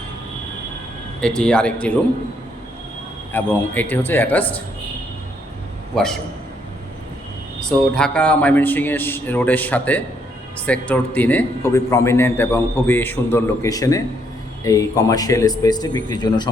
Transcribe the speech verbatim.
এটি আরেকটি রুম এবং এটি হচ্ছে attached washroom. So Dhaka Mymensingh রোডের সাথে সেক্টর তিনে খুবই প্রমিনেন্ট এবং খুবই সুন্দর লোকেশনে এই কমার্শিয়াল স্পেসটি বিক্রির জন্য